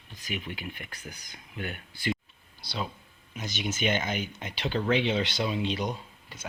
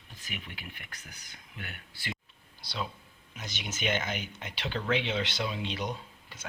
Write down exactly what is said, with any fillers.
Let's see if we can fix this with a suture. So, as you can see, I, I, I took a regular sewing needle, because